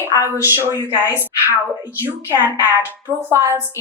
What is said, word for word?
I will show you guys how you can add profiles